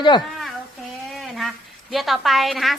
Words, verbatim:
เด้อโอเคนะคะเดี๋ยวต่อไปนะคะ